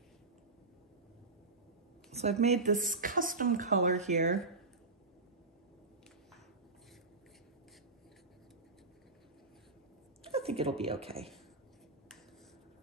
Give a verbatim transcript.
So I've made this custom color here. I think it'll be okay.